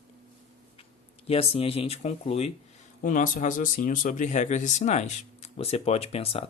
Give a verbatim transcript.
E assim a gente conclui o nosso raciocínio sobre regras de sinais. Você pode pensar